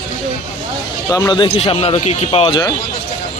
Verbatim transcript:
তো আমরা দেখি সামনে আরো কি কি পাওয়া যায়।